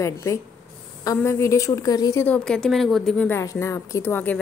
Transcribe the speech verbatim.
Bed पे। अब मैं वीडियो शूट कर रही थी तो अब कहती मैंने गोदी में बैठना है आपकी, तो आगे